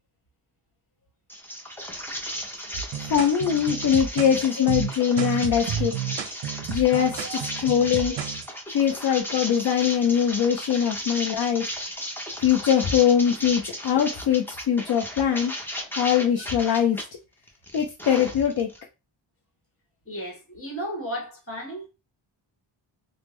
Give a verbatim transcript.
For me, Chili Place is my dreamland escape. Just scrolling feels like uh, designing a new version of my life. Future home, future outfits, future plan, all visualized. It's therapeutic. Yes, you know what's funny?